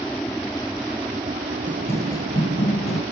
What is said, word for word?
(no speech)